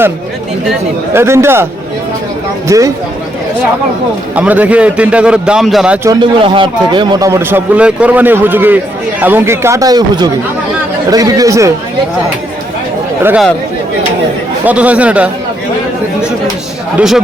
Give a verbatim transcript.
এই তিনটা জি আমরা দেখি এই তিনটা করে দাম জানাই চণ্ডীমুড়া হাট থেকে। মোটামুটি সবগুলো কোরবানি উপযোগী এবং কি কাটাই উপযোগী। এটা কি বিক্রি হয়েছে? এটা কার? কত চাইছেন এটা? দুশো